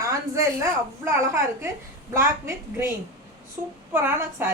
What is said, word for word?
சான்ஸே இல்லை, அவ்வளோ அழகாக இருக்குது. பிளாக் வித் கிரீன், சூப்பரான சாரி.